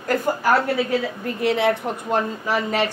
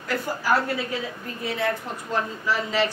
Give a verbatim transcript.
if I'm gonna get begin Xbox One on next